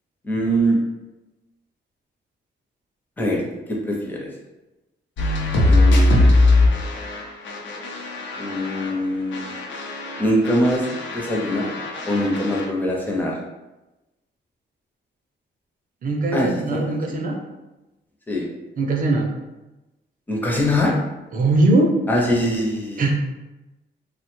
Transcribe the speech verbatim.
Mm, a ver, ¿qué prefieres? Mm, mm, ¿Nunca más desayunar o nunca más volver a cenar? ¿Nunca Ah, eso está desayunar, nunca fácil. cenar? Sí. ¿Nunca cenar? ¿Nunca cenar? Obvio. Ah, sí, sí, sí, sí, sí.